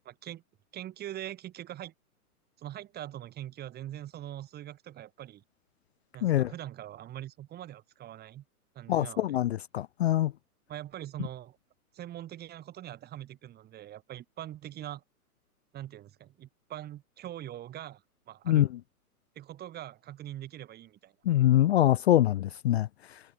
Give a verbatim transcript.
まあ、け、研究で結局入っ、その入った後の研究は全然その数学とかやっぱり、なんですか、普ええ。段からはあんまりそこまでは使わない感じあ、そうなので、なんですか。うん。まあ、やっぱりその、専門的なことに当てはめてくるので、やっぱり一般的な、なんていうんですかね、一般教養が、まあ、あるうん。ってことが確認できればいいみたいな。うん。ああ、そうなんですね。